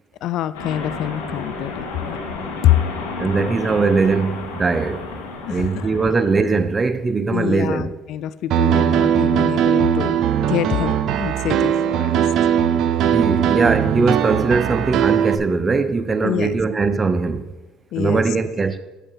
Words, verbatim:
Uh, kind of encountered it. Yeah. And that is how a legend died. I mean, he was a legend, right? He became a Yeah, legend. kind of people were not even able to get him inside the forest. He, yeah, he was considered something uncatchable, right? You cannot get Yes, your hands on him. So nobody yes, can catch.